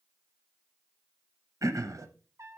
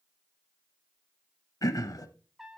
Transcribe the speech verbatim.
(no speech)